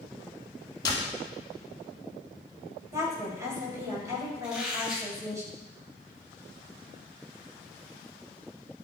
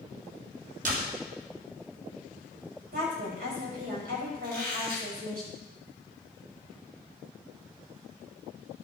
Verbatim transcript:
That's been S O P on Every Planet Our Association.